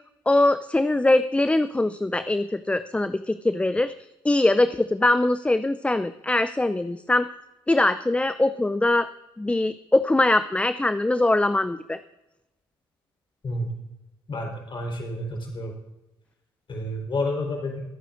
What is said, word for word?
o senin zevklerin konusunda en kötü sana bir fikir verir. İyi ya da kötü. Ben bunu sevdim, sevmedim. Eğer sevmediysem bir dahakine o konuda bir okuma yapmaya kendimi zorlamam gibi. Hmm. Ben aynı şeylere katılıyorum. Ee, bu arada da benim